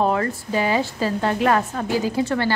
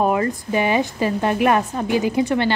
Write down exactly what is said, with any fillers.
Salt dash then the glass. अब ये देखें जो मैंने